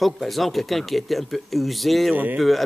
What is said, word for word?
Donc, par exemple, quelqu'un qui était un peu usé, ouais. ou un peu